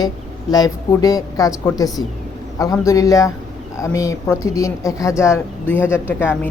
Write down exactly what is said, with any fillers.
Live কোডে কাজ করতেছি। আলহামদুলিল্লাহ আমি প্রতিদিন এক হাজার দুই হাজার টাকা আমি